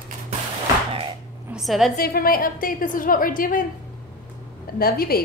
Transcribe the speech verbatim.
Alright, so that's it for my update. This is what we're doing. Love you, baby.